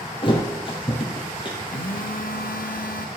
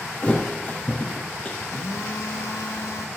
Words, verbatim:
(no speech)